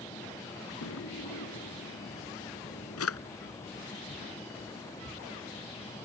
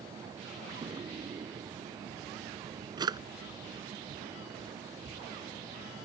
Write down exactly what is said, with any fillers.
(no speech)